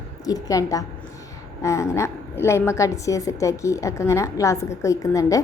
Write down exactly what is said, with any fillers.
ഇരിക്കണ്ട. അങ്ങനെ ലൈമൊക്കെ അടിച്ച് സെറ്റാക്കി ഒക്കെ ഇങ്ങനെ ഗ്ലാസ്സൊക്കെ കഴിക്കുന്നുണ്ട്.